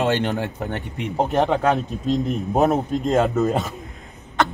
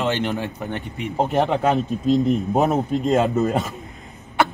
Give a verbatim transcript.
Hawa inaona kufanya kipindi. Okay, hata kama ni kipindi, mbona upige ado yako?